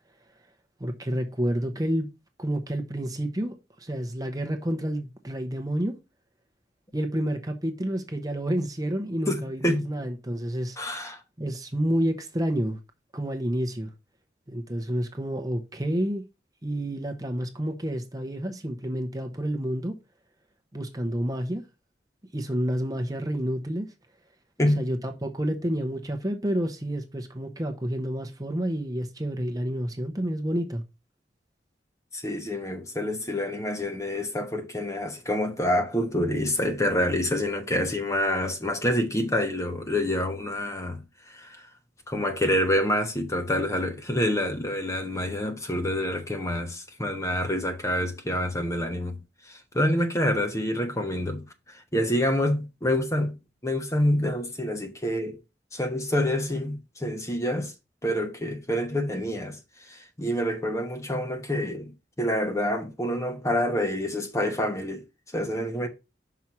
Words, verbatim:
Porque recuerdo que el, como que al principio, o sea, es la guerra contra el rey demonio. Y el primer capítulo es que ya lo vencieron y nunca vimos nada. Entonces es, es muy extraño como al inicio. Entonces uno es como, ok. Y la trama es como que esta vieja simplemente va por el mundo buscando magia. Y son unas magias re inútiles. O sea, yo tampoco le tenía mucha fe, pero sí después como que va cogiendo más forma y es chévere. Y la animación también es bonita. Sí, sí, me gusta el estilo de animación de esta porque no es así como toda futurista, hiperrealista, sino que es así más, más clasiquita y lo, lo lleva a uno a, como a querer ver más y total, o sea, lo, lo de la- lo de las magias absurdas es lo que más, más me da risa cada vez que va avanzando el anime. Todo anime que la verdad sí recomiendo. Y así digamos, me gustan, me gustan de los estilos, así que son historias sí, sencillas, pero que son entretenidas. Y me recuerda mucho a uno que, que la verdad uno no para de reír, y es Spy Family. O sea, es un anime